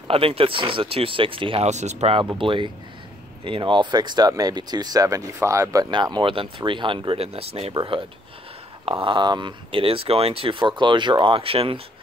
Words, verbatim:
I think this is a two sixty house, is probably, you know, all fixed up, maybe two seventy-five, but not more than three hundred in this neighborhood. Um, it is going to foreclosure auction